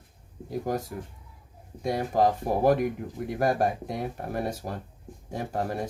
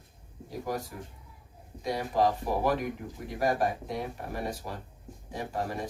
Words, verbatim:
equals to ten power four. What do you do? We divide by ten power minus one. ten power minus